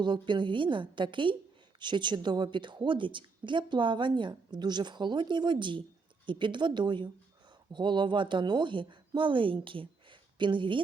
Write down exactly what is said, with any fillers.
Вулок пінгвіна такий, що чудово підходить для плавання в дуже в холодній воді і під водою. Голова та ноги маленькі. Пінгвін